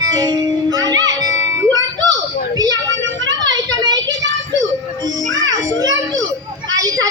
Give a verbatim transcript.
Anak, Tuhan tuh bilang anak-anak kalau itu naik kita tuh. Nah, sulam tuh. Kali